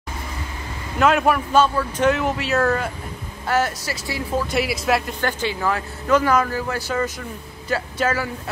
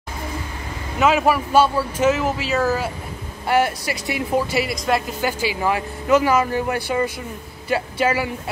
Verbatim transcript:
Now departing from platform two will be your uh, sixteen fourteen expected fifteen now. Northern Ireland Railway service from Derlin